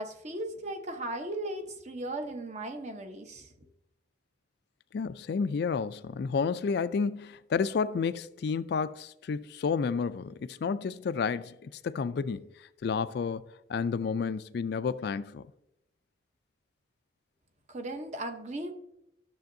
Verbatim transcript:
feels like highlights real in my memories. Yeah, same here also. And honestly, I think that is what makes theme parks trips so memorable. It's not just the rides, it's the company, the laughter, and the moments we never planned for. Couldn't agree